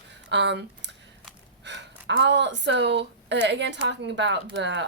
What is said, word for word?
Um, I'll, so, uh, again, talking about the